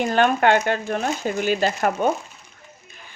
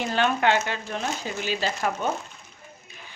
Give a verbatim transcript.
কিনলাম কার কার জন্য সেগুলি দেখাবো।